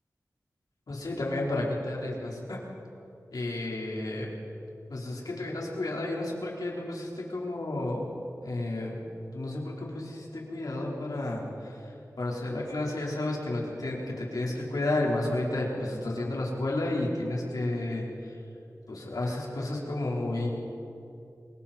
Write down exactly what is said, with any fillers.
Pues sí, también para que te arriesgas. Y pues es que te hubieras cuidado. Yo no sé por qué no pusiste como, eh, no sé por qué pusiste cuidado para, para hacer la clase. Ya sabes que no te, tien- que te tienes que cuidar y más ahorita pues estás yendo a la escuela y tienes que, pues haces cosas como muy